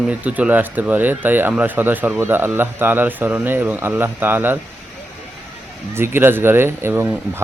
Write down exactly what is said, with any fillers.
মৃত্যু চলে আসতে পারে। তাই আমরা সদা সর্বদা আল্লাহ তাআলার স্মরণে এবং আল্লাহ তাআলার জিকির আজগারে এবং